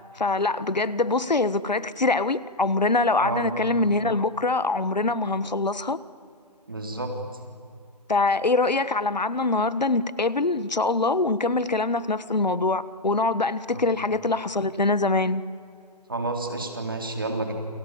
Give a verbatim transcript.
فلا بجد بص هي ذكريات كتيرة قوي، عمرنا لو قعدنا اه نتكلم من هنا لبكرة عمرنا ما هنخلصها. بالظبط. فايه رأيك على ميعادنا النهاردة نتقابل ان شاء الله ونكمل كلامنا في نفس الموضوع ونقعد بقى نفتكر الحاجات اللي حصلت لنا زمان. خلاص قشطة، ماشي، يلا بينا.